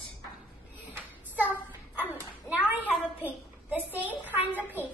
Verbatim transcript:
So um, now I have a pink, the same kinds of paper.